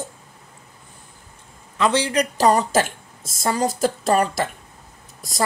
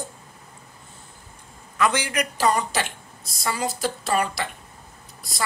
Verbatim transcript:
അവയുടെ total some of the total